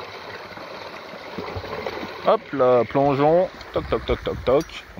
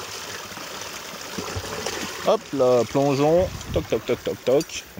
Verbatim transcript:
Hop là, plongeon, toc toc toc toc toc.